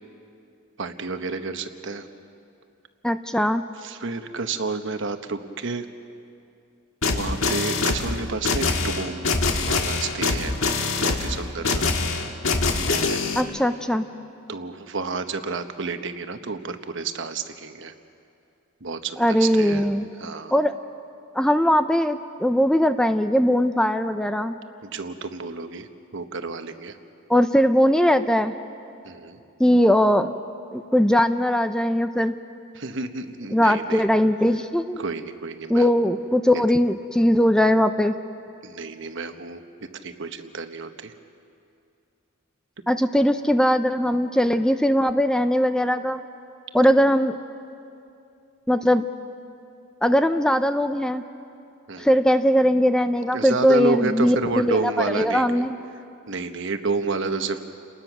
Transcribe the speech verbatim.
Party वगैरह कर सकते हैं। अच्छा। फिर कसौल में रात रुक के वहाँ पे कसौल के पास में डूम रास्ते है बहुत ही सुंदर सा। अच्छा अच्छा। तो वहाँ जब रात को लेटेंगे ना तो ऊपर पूरे स्टार्स दिखेंगे, बहुत सुंदर अरे, स्टे है। हाँ और हम वहाँ पे वो भी कर पाएंगे क्या, बोन फायर वगैरह? जो तुम बोलोगी वो करवा लेंगे। और फिर वो नहीं रहता है हम्म। कि अ, कुछ जानवर आ जाए या फिर नहीं रात के नहीं, टाइम पे कोई नहीं कोई नहीं, मैं हूँ। वो कुछ और इत, ही चीज हो जाए वहां पे। नहीं नहीं मैं हूँ, इतनी कोई चिंता नहीं होती। अच्छा, फिर उसके बाद हम चलेंगे फिर वहां पे रहने वगैरह का। और अगर हम मतलब अगर हम ज्यादा लोग हैं हम्म। फिर कैसे करेंगे रहने का? फिर तो ज्यादा लोग हैं तो फिर वो एयरबीएनबी लेना डोम वाला पड़ेगा नहीं, हमें। नहीं नहीं ये डोम वाला तो सिर्फ